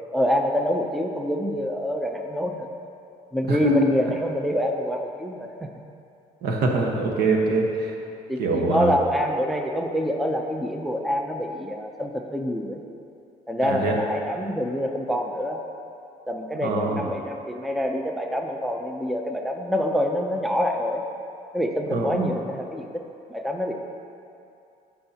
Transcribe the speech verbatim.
Ờ, An người ta nấu một tiếng không giống như ở Đà Nẵng nấu nữa. Mình đi mình đi Đà Nẵng mình đi ở An mình qua một tiếng mà. Ok ok, Thì kiểu chỉ có là ờ, An bữa nay chỉ có một cái dở là cái dĩa của An nó bị uh, xâm thực hơi nhiều ấy. Thành ra à là thế cái bãi à? tắm gần như là không còn nữa. Tầm cái đây còn năm bảy năm thì may ra đi cái bãi tắm vẫn còn, nhưng bây giờ cái bãi tắm nó vẫn còn, nó nó nhỏ lại rồi ấy. Nó bị xâm thực quá nhiều Ờ. nên là cái diện tích bãi tắm nó bị